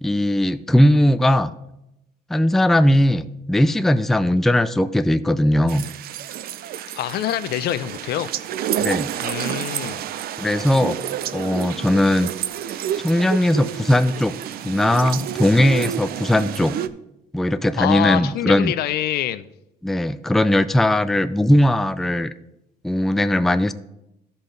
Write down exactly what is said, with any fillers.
이 근무가 한 사람이 네 시간 이상 운전할 수 없게 돼 있거든요. 아, 한 사람이 네 시간 이상 못해요? 네. 음. 그래서 어 저는 청량리에서 부산 쪽이나 동해에서 부산 쪽 뭐 이렇게 아, 다니는 청량리 그런 라인. 네, 그런 열차를 무궁화를 운행을 많이